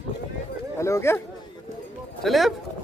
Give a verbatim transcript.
Hello हो गया, चले अब।